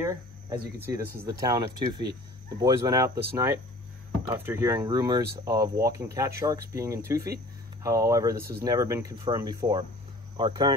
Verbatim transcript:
Here, as you can see, this is the town of Tufi. The boys went out this night after hearing rumors of walking cat sharks being in Tufi. However, this has never been confirmed before. Our current